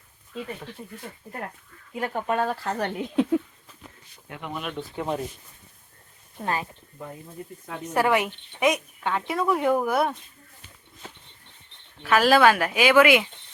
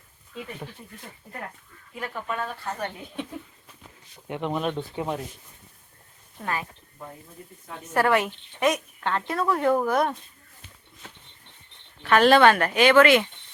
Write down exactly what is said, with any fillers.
इथे इथे इथे इथे का तिला कपाळाला खाज आली. ते आता मला डुसके मारी. नाही बाई म्हणजे ती साडी सर बाई ए काठी नको घेऊ ग. खाल्लं बांधा ए बोरी.